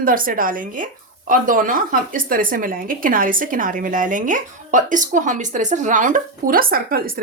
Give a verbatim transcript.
अंदर से डालेंगे और दोनों हम इस तरह से मिलाएंगे, किनारे से किनारे मिला लेंगे और इसको हम इस तरह से राउंड पूरा सर्कल इस तरह